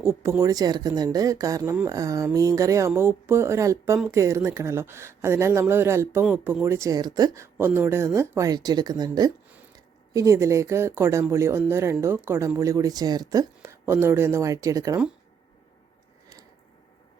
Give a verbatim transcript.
ഉപ്പും കൂടി ചേർക്കുന്നുണ്ട്. കാരണം മീൻ കറി ആകുമ്പോൾ ഉപ്പ് ഒരല്പം കയറി നിൽക്കണമല്ലോ, അതിനാൽ നമ്മൾ ഒരല്പം ഉപ്പും കൂടി ചേർത്ത് ഒന്നുകൂടെ ഒന്ന് വഴറ്റിയെടുക്കുന്നുണ്ട്. ഇനി ഇതിലേക്ക് കൊടംപുളി ഒന്നോ രണ്ടോ കൊടംപുളി കൂടി ചേർത്ത് ഒന്നുകൂടി ഒന്ന് വഴറ്റിയെടുക്കണം.